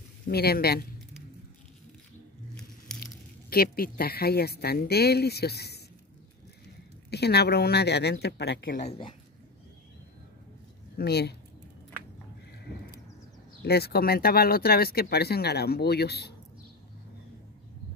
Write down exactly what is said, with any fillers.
Miren, vean. Qué pitahayas tan deliciosas. Dejen, abro una de adentro para que las vean. Miren. Les comentaba la otra vez que parecen garambullos.